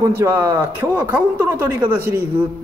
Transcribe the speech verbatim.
こんにちは。今日はカウントの取り方シリーズ